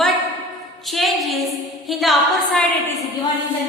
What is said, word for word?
but change is in the upper side it is given in the